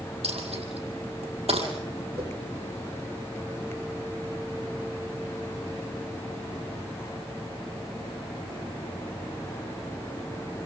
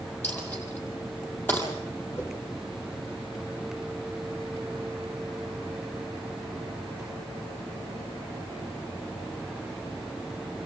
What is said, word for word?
(no speech)